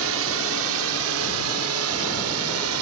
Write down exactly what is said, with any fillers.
(no speech)